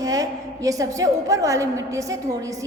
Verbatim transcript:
है, ये सबसे ऊपर वाली मिट्टी से थोड़ी सी